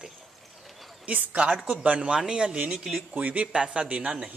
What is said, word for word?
इस कार्ड को बनवाने या लेने के लिए कोई भी पैसा देना नहीं